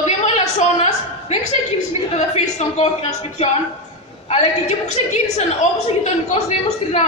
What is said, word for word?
Το Δήμο Ελασσόνας δεν ξεκίνησε με την καταδαφίση των κόκκινων σπιτιών, αλλά και εκεί που ξεκίνησαν, όπως ο γειτονικός Δήμος Τριδάμου.